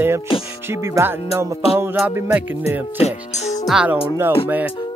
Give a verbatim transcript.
She be writing on my phones, I'll be making them texts. I don't know, man.